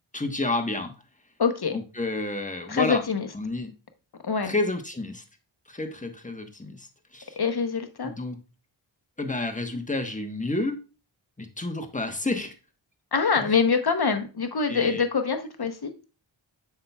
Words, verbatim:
tout ira bien. OK. Donc heu, Très voilà, on optimiste. est Ouais. très optimiste, très, très, très optimiste. Et résultat? Donc heu, bah, résultat, j'ai eu mieux, mais toujours pas assez Ah! Mais mieux quand même. Du coup, de de et combien cette fois-ci?